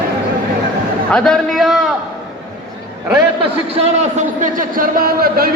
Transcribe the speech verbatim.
आदरणीय रयत शिक्षण संस्थेचे चेअरमन